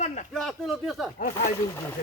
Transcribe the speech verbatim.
না তুই আসতে লোক দিয়েছ আরে খাই দিন